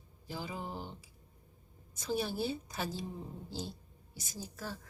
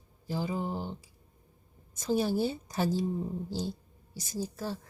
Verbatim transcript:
여러 성향의 담임이 있으니까